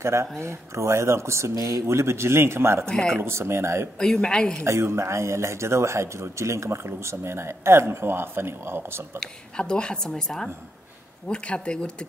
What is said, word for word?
كرا رواية كسمة ولي بجلين كمارة مركل القسمين أيو أيو معايا أيو معايا لهجة وحاجرو جلين كمركل القسمين أيو آدم هو عفني وهو قصل بدر حد واحد سمي ساعة ورك حتى قلت